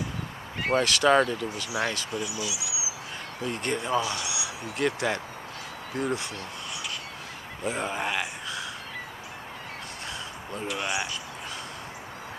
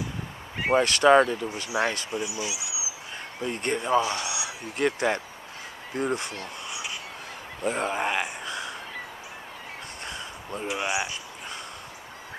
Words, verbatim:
Where I started, it was nice, but it moved. But you get, oh, you get that beautiful. Look at that. Look at that.